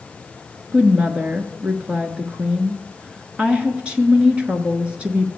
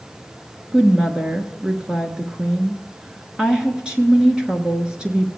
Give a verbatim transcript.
"Good mother," replied the Queen, "I have too many troubles to be